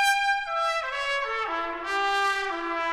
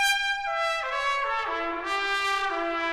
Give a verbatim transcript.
(no speech)